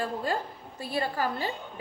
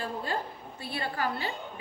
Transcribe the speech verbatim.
हो गया। तो ये रखा हमने